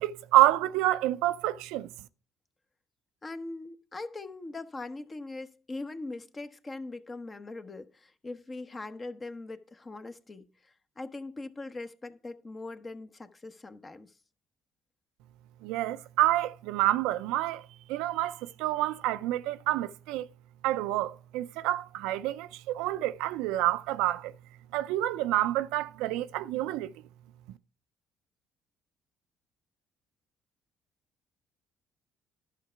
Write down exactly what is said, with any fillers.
It's all with your imperfections. And I think the funny thing is, even mistakes can become memorable if we handle them with honesty. I think people respect that more than success sometimes. Yes, I remember my you know my sister once admitted a mistake at work. Instead of hiding it, she owned it and laughed about it. Everyone remembered that courage and humility.